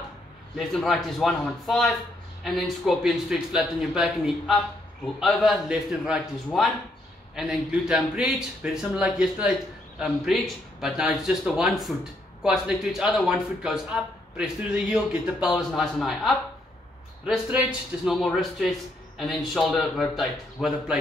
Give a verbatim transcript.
left and right is one one five, and then scorpion stretch flat on your back, knee up, pull over, left and right is one, and then glute bridge, very similar like yesterday's um, bridge, but now it's just the one foot. Quads next to each other, one foot goes up, press through the heel, get the pelvis nice and high up. Wrist stretch, just normal wrist stretch, and then shoulder rotate with a plate.